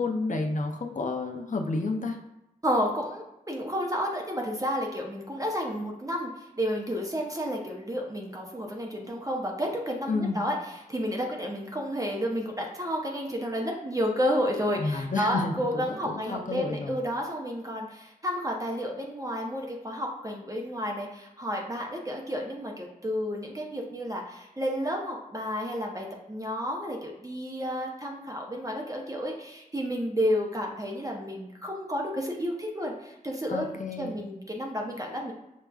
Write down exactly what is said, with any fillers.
Môn đấy nó không có hợp lý không ta? Ờ, cũng mình cũng không rõ nữa, nhưng mà thực ra là, kiểu, mình cũng đã dành một năm để mà mình thử xem xem là, kiểu, liệu mình có phù hợp với ngành truyền thông không. Và kết thúc cái năm nhất đó Ừm. ấy, thì mình đã ra quyết định là mình không hề luôn, mình cũng đã cho cái ngành truyền thông đấy rất nhiều cơ hội rồi. À, thế Đó, à? cố gắng Cũng học cũng ngày cho học cơ đêm hội này, rồi. ừ, đó, xong rồi mình còn tham khảo tài liệu bên ngoài, mua những cái khóa học ngành bên ngoài này, hỏi bạn các kiểu, các kiểu. Nhưng mà, kiểu, từ những cái việc như là lên lớp học bài hay làm bài tập nhóm hay là, kiểu, đi, ơ, tham khảo bên ngoài các kiểu, các kiểu ấy, thì mình đều cảm thấy như là mình không có được cái sự yêu thích luôn. Thực sự Ô luôn, kê. khi mà mình cái năm đó mình cảm giác mình